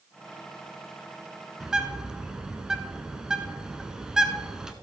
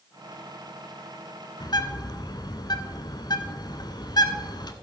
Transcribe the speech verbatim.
(no speech)